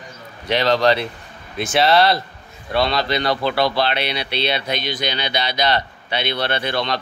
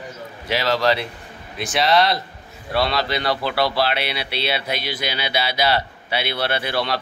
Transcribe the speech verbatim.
જય બાબારી. વિશાલ રોમાપીરનો ફોટો પાડીને તૈયાર થઈ ગયું છે અને દાદા તારી વરથી રોમા